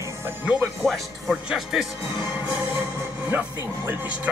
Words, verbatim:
but noble quest for justice, nothing will distract.